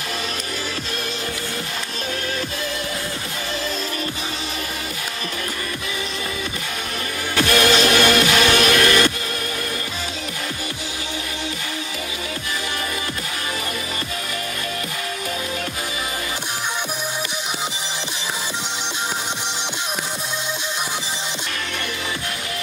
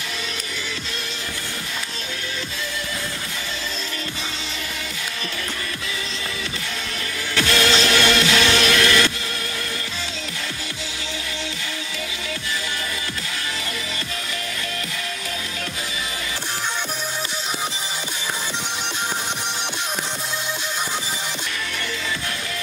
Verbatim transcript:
(no speech)